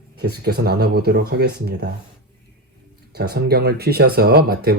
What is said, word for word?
계속해서 나눠보도록 하겠습니다. 자, 성경을 피셔서 마태복음